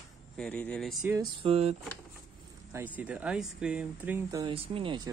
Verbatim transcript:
Very delicious food. I see the ice cream, drink toys, miniature